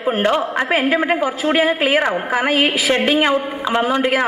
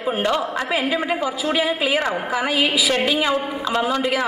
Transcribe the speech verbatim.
ഉണ്ടോ അപ്പോൾ എൻഡോമെട്രിയം കുറച്ചുകൂടി അങ്ങ് ക്ലിയർ ആവും. കാരണം ഈ ഷെഡിങ് ഔട്ട് വന്നുകൊണ്ടിരിക്കുന്ന